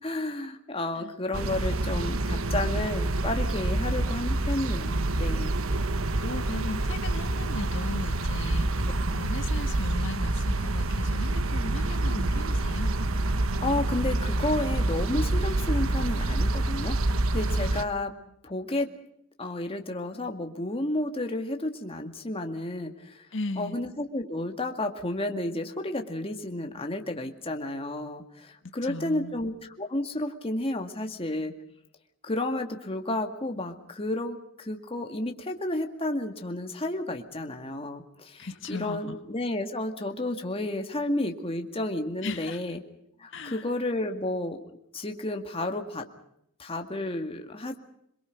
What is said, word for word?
어 그런 거를 좀 답장을 빠르게 하려고 하는 편이에요. 네. 오 그래도 좀 퇴근을 했는데도 이제 보통 회사에서 연락이 왔을 때 계속 핸드폰을 확인하는 편이세요? 어 근데 그거에 너무 신경 쓰는 편은 아니거든요. 근데 제가 보게 어 예를 들어서 뭐 무음 모드를 해 두진 않지만은 어 예. 근데 사실 놀다가 보면은 이제 소리가 들리지는 않을 때가 있잖아요. 그럴 그쵸. 때는 좀 당황스럽긴 해요 사실. 그럼에도 불구하고 막 그러 그거 이미 퇴근을 했다는 저는 사유가 있잖아요. 그쵸. 이런 네 그래서 저도 저의 삶이 있고 일정이 있는데 그거를 뭐 지금 바로 받 답을 하